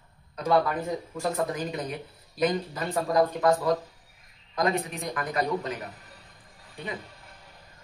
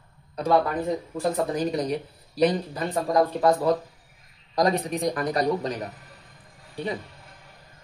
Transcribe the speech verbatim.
अथवा वाणी से कुशल शब्द नहीं निकलेंगे, यही धन संपदा उसके पास बहुत अलग स्थिति से आने का योग बनेगा। ठीक है।